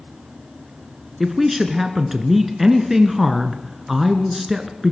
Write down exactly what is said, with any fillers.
If we should happen to meet anything hard, I will step